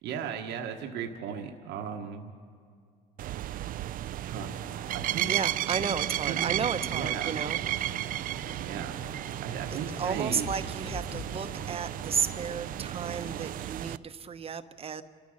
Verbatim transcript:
Yeah, yeah, that's a great point. Um, huh, I think Yeah, I know it's hard. I know it's hard, you yeah, know? yeah. I I It's think almost I like you have to look at the spare time that you need to free up as